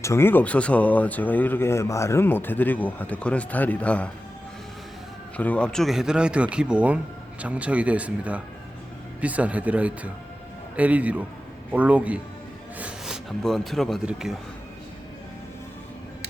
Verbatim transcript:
정의가 없어서 제가 이렇게 말은 못 해드리고 하여튼 그런 스타일이다. 그리고 앞쪽에 헤드라이트가 기본 장착이 되어 있습니다. 비싼 헤드라이트 엘이디로 올로기 한번 틀어봐 드릴게요.